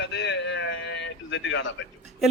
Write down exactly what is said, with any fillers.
അത് കാണാൻ പറ്റും.